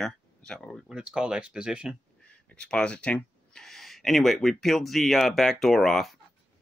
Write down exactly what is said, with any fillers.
Is that what it's called? Exposition? Expositing? Anyway, we peeled the uh, back door off.